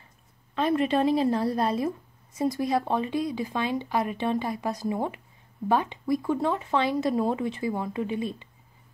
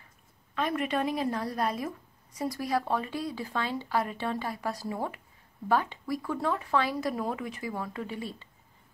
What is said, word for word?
I'm returning a null value since we have already defined our return type as node, but we could not find the node which we want to delete.